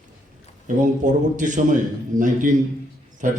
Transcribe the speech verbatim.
এবং পরবর্তী সময়ে নাইনটিন